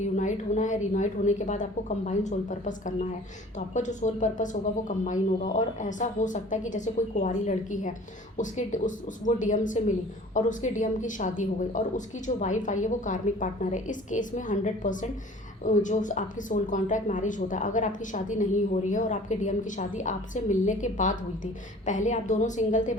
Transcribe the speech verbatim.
Unite होना है। Unite होने के बाद आपको कंबाइन सोल पर्पस करना है, तो आपका जो सोल पर्पस होगा वो कंबाइन होगा। और ऐसा हो सकता है कि जैसे कोई कुंवारी लड़की है, उसकी उस, उस वो डीएम से मिली और उसके डीएम की शादी हो गई और उसकी जो वाइफ आई है वो कार्मिक पार्टनर है। इस केस में हंड्रेड परसेंट जो आपकी सोल कॉन्ट्रैक्ट मैरिज होता है। अगर आपकी शादी नहीं हो रही है और आपके डीएम की शादी आपसे मिलने के बाद हुई थी, पहले आप दोनों सिंगल थे,